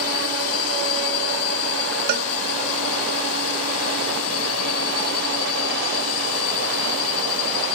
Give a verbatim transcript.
(no speech)